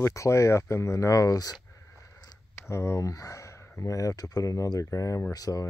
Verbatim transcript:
The clay up in the nose, um, I might have to put another gram or so in.